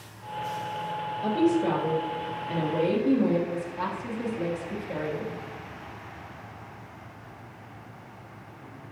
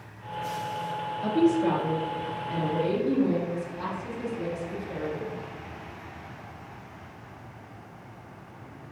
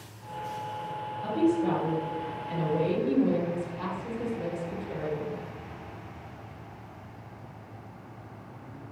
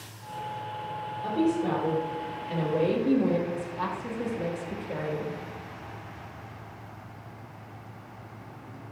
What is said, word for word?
Up he sprouted, and away he went as fast as his legs could carry him.